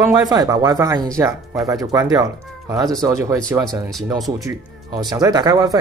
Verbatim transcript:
关 WiFi， 把 WiFi 按一下 ，WiFi 就关掉了。好，那这时候就会切换成行动数据。好，想再打开 WiFi。